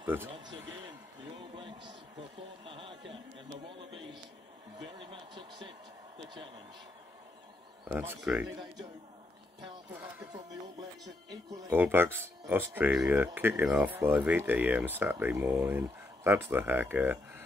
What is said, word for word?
But once again, the All Blacks perform the haka, and the Wallabies very much accept the challenge. That's Most great. They do. Powerful haka from the All Blacks, and equally All Blacks Australia kicking off five eight A M Saturday morning. That's the haka.